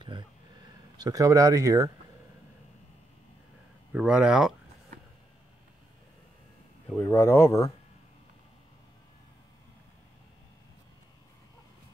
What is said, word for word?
Okay, so coming out of here, we run out, and we run over,